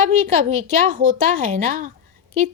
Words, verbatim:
कभी कभी क्या होता है ना कि